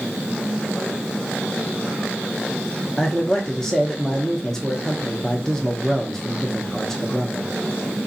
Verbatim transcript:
I've neglected to say that my movements were accompanied by dismal groans from different parts of the brother.